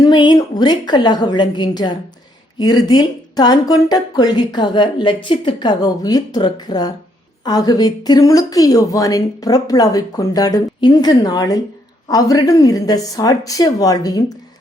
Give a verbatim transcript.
உண்மையின் உரைக்கல்லாக விளங்குகின்றார். இறுதியில் தான் கொண்ட கொள்கைக்காக லட்சியத்திற்காக உயிர் துறக்கிறார். ஆகவே திருமுழுக்கு யோவானின் பிறப்புலாவை கொண்டாடும் இந்த நாளில் அவரிடம் இருந்த சாட்சிய வாழ்வையும்